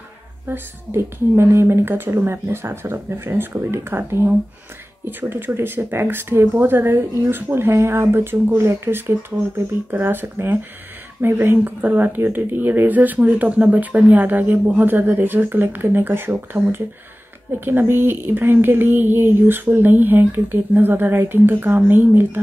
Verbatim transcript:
बस देखी मैंने मैंने कहा चलो मैं अपने साथ साथ अपने फ्रेंड्स को भी दिखाती हूँ। ये छोटे छोटे से पैक्स थे, बहुत ज़्यादा यूज़फुल हैं। आप बच्चों को लेटर्स के तौर पे भी करा सकते हैं। मैं इब्राहिम को करवाती होती थी। ये रेजर्स मुझे तो अपना बचपन याद आ गया, बहुत ज़्यादा रेजर कलेक्ट करने का शौक़ था मुझे, लेकिन अभी इब्राहिम के लिए ये यूज़फुल नहीं है क्योंकि इतना ज़्यादा राइटिंग का काम नहीं मिलता।